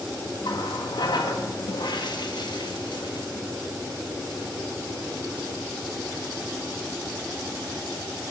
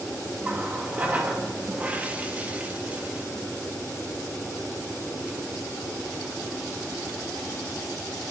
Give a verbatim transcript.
(no speech)